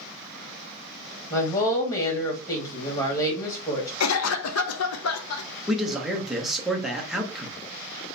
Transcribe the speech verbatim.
My whole manner of thinking of our late misfortune. We desire this or that outcome.